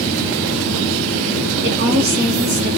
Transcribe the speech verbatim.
It almost seems